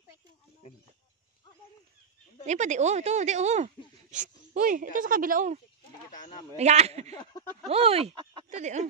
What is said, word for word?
Yan pa, di oh, ito, di oh. Uy, ito sa kabila oh. Yeah. Uy, ito di oh.